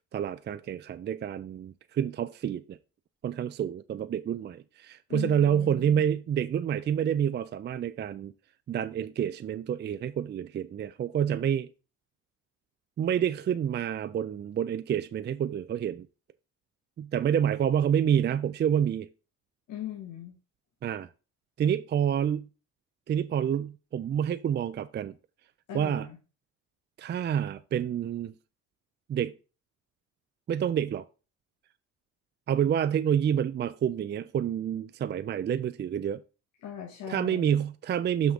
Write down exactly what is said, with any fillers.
ตลาดการแข่งขันในการขึ้นท็อปฟีดเนี่ยค่อนข้างสูงสำหรับเด็กรุ่นใหม่เพราะฉะนั้นแล้วคนที่ไม่เด็กรุ่นใหม่ที่ไม่ได้มีความสามารถในการดัน engagement ตัวเองให้คนอื่นเห็นเนี่ยเขาก็จะไม่ไม่ได้ขึ้นมาบนบน engagement ให้คนอื่นเขาเห็นแต่ไม่ได้หมายความว่าเขาไม่มีนะผมเชื่อว่ามีอืมอ่าทีนี้พอทีนี้พอผมให้คุณมองกลับกันว่าถ้าเป็นเด็กไม่ต้องเด็กหรอกเอาเป็นว่าเทคโนโลยีมันมาคุมอย่างเงี้ยคนสมัยใหม่เล่นมือถือกันเยอะถ้าไม่มีถ้าไม่มี